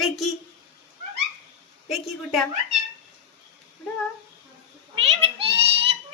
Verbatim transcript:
Becky, Becky, good job.